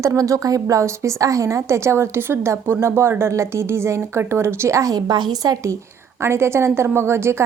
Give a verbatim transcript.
तर मग जो काही ब्लाउज पीस आहे ना त्याच्यावरती सुद्धा पूर्ण बॉर्डरला ती डिझाईन कट वर्कची आहे बाहीसाठी आणि त्याच्यानंतर मग जे